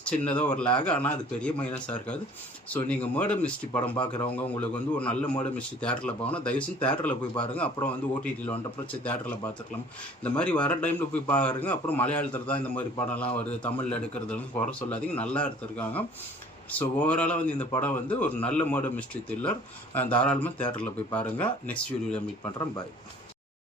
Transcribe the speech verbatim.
சின்னதாக ஒரு லேக், ஆனால் அது பெரிய மைனஸாக இருக்காது. ஸோ நீங்கள் மர்டர் மிஸ்ட்ரி படம் பார்க்குறவங்க உங்களுக்கு வந்து ஒரு நல்ல மர்டர் மிஸ்ட்ரி தேட்டரில் பார்க்கணும். தயவுசெய்து தேட்டரில் போய் பாருங்கள். அப்புறம் வந்து ஓடிடியில் வந்தப்பறம் சரி தேட்டரில் பார்த்துக்கலாம். இந்த மாதிரி வர டைமில் போய் பாருங்க. அப்புறம் மலையாளத்தில் தான் இந்த மாதிரி படம்லாம் வருது, தமிழில் எடுக்கிறது வந்து குறை சொல்லாதீங்க, நல்லா எடுத்திருக்காங்க. ஸோ ஓவராலாக வந்து இந்த படம் வந்து ஒரு நல்ல மர்டர் மிஸ்ட்ரி த்ரில்லர். தாராளமாக தேட்டரில் போய் பாருங்கள். நெக்ஸ்ட் வீடியோவில் மீட் பண்ணுறேன். பாய்.